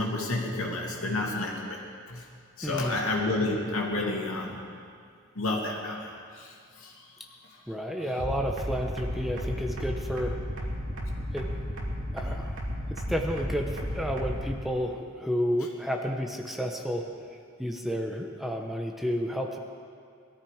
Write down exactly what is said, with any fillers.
one percent could care less. They're not philanthropic. So mm-hmm. I, I really, I really um, love that about them. Right. Yeah. A lot of philanthropy, I think, is good for it. Uh, it's definitely good for, uh, when people who happen to be successful use their uh, money to help